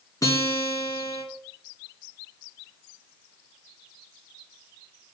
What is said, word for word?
(no speech)